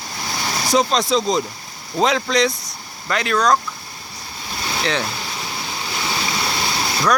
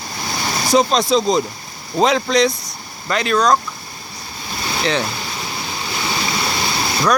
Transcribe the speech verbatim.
So far so good. Well placed by the rock. Yeah.